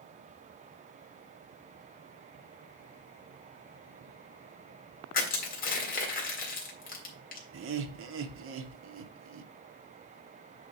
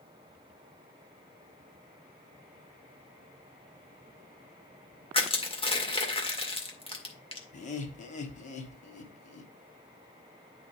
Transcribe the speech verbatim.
(no speech)